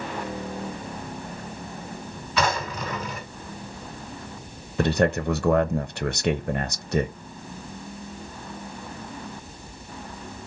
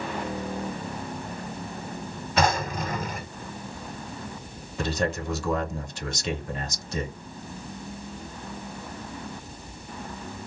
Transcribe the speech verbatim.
The detective was glad enough to escape and ask Dick,